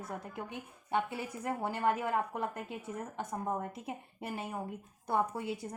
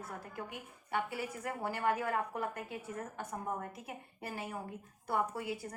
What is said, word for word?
ज़रूरत है, क्योंकि आपके लिए चीज़ें होने वाली और आपको लगता है कि ये चीज़ें असंभव है, ठीक है, ये नहीं होगी, तो आपको ये चीज़ें